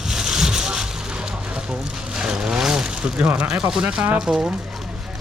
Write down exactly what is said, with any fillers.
ครับผมโอ้สุดยอดนะไอ้ขอบคุณนะครับครับผม